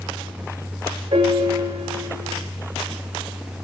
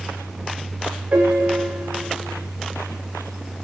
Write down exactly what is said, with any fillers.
(no speech)